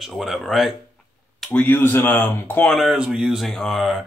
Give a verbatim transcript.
or whatever, right? We're using um, corners. We're using our